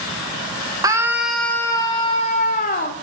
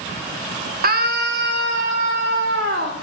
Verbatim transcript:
(no speech)